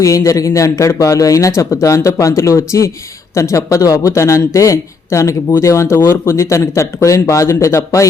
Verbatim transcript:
ఏం జరిగింది అంటాడు బాలు. అయినా చెప్పదు. దాంతో పంతులు వచ్చి తను చెప్పదు బాబు, తనంతే, తనకి భూదేవంత ఓర్పు ఉంది, తనకి తట్టుకోలేని బాధ ఉంటే తప్ప